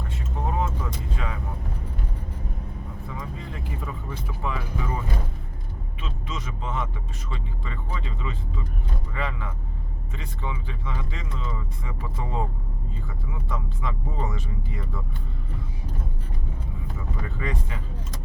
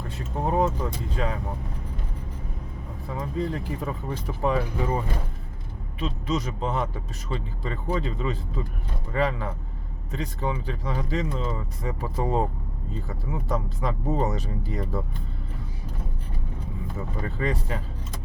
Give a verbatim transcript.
Пишіть повороту, об'їжджаємо автомобіль, який трохи виступає з дороги. Тут дуже багато пішохідних переходів, друзі, тут реально тридцять кілометрів на годину це потолок їхати. Ну там знак був, але ж він діє до, до перехрестя.